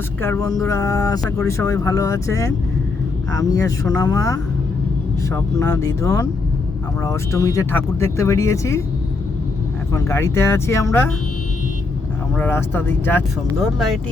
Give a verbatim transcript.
নমস্কার বন্ধুরা, আশা করি সবাই ভালো আছেন। আমি আর সোনামা, স্বপ্না, দিদন আমরা অষ্টমীতে ঠাকুর দেখতে বেরিয়েছি। এখন গাড়িতে আছি আমরা আমরা রাস্তা দিয়ে যা সুন্দর লাইটিং।